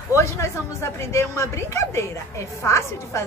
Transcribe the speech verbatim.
Hoje nós vamos aprender uma brincadeira. É fácil de fazer.